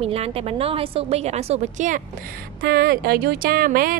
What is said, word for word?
mình làm tại bản nô hay số bây giờ ăn số bữa chia tha ở vui cha mẹ